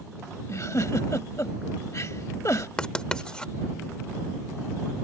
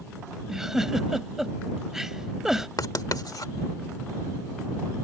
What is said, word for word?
(no speech)